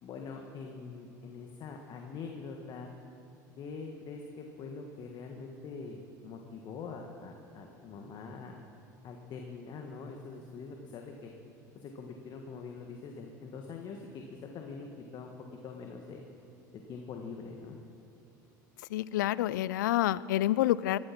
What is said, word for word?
Bueno, en en esa anécdota, ¿qué crees que fue lo que realmente motivó a a a tu mamá al terminar, no, estos estudios? A pesar de que, pues, se convirtieron, como bien lo dices, en en dos años y que quizá también implicaba un poquito menos de de tiempo libre, ¿no? Sí, claro, era era involucrar